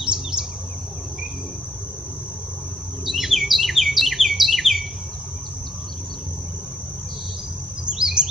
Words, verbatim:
(no speech)